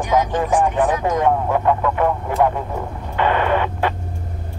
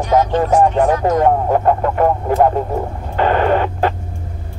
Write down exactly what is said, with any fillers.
Bantu tengah jalan itu yang lepas toko lima tujuh.